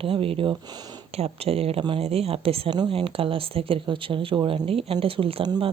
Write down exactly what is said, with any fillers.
కరెక్ట్గా video capture చేయడం అనేది ఆపేసాను. అండ్ కలర్స్ దగ్గరికి వచ్చాను చూడండి. అంటే సుల్తాన్